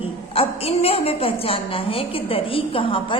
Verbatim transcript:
अब इनमें हमें पहचानना है कि दरी कहाँ पर